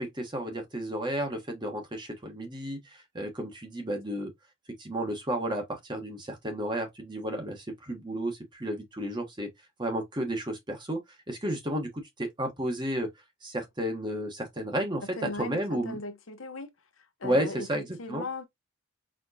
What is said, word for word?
respecter ça, on va dire tes horaires, le fait de rentrer chez toi le midi, heu, comme tu dis, bah, de effectivement le soir, voilà, à partir d'une certaine horaire, tu te dis: «Voilà, là, c'est plus le boulot, c'est plus la vie de tous les jours, c'est vraiment que des choses perso». Est-ce que justement, du coup, tu t'es imposé, heu, certaines, heu, certaines règles, en fait, à Certaines règles, toi-même ou certaines activités, oui. ouais, Heu, c'est ça, exactement. effectivement